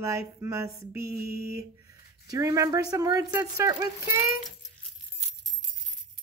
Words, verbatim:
Life must be. Do you remember some words that start with K?